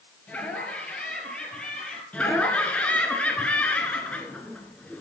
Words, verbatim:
(no speech)